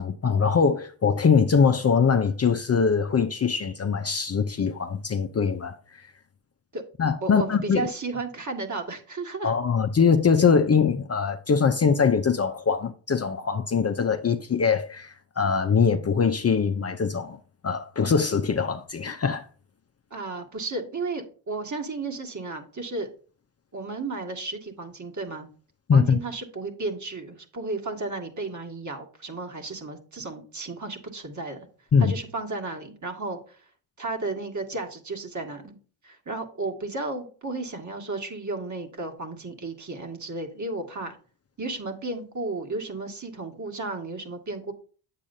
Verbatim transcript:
很棒。然后我听你这么说，那你就是会去选择买实体黄金，对吗？对，那我那我比较喜欢看得到的。哦，就是就是因呃，就算现在有这种黄这种黄金的这个 E T F， 呃，你也不会去买这种呃不是实体的黄金。啊，不是，因为我相信一件事情啊，就是我们买了实体黄金，对吗？黄金它是不会变质，不会放在那里被蚂蚁咬，什么还是什么这种情况是不存在的，它就嗯是放在那里，然后它的那个价值就是在那里。然后我比较不会想要说去用那个黄金 A T M 之类的，因为我怕有什么变故，有什么系统故障，有什么变故